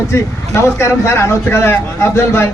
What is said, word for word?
నమస్కారం సార్ అనొచ్చు కదా అఫ్జల్ భాయ్.